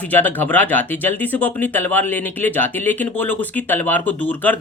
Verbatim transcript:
ज्यादा घबरा जाती। जल्दी से वो अपनी तलवार लेने के लिए जाती, लेकिन वो लोग उसकी तलवार को दूर कर